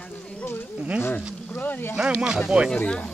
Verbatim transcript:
Nayo mwako boy.